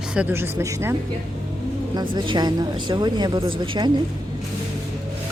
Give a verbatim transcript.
Все дуже смачне, надзвичайно. А сьогодні я беру звичайний